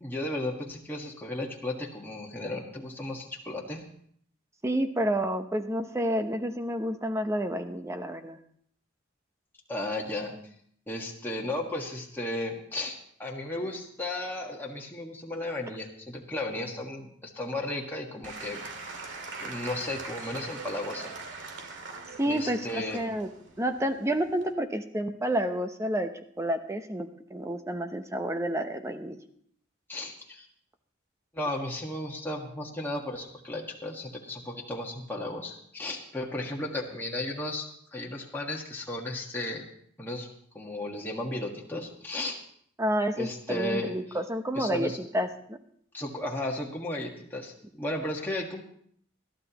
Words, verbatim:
Yo de verdad pensé que ibas a escoger la chocolate como en general. ¿Te gusta más el chocolate? Sí, pero pues no sé, en eso sí me gusta más la de vainilla, la verdad. Ah, ya. Este, no, pues este, a mí me gusta, a mí sí me gusta más la de vainilla. Siento que la vainilla está, está más rica y como que, no sé, como menos empalagosa. Sí, pues, o Este, sea, no tan, yo no tanto porque esté empalagosa la de chocolate, sino porque me gusta más el sabor de la de vainilla. no, a mí sí me gusta más que nada por eso, porque la de chocolate siento que es un poquito más empalagosa. Pero, por ejemplo, también hay unos, hay unos panes que son, este, unos, como les llaman virotitos. Ah, esos están bien Este, ricos, son que como son, los- galletitas, ¿no? son, ajá, son como galletitas. Bueno, pero es que hay, como-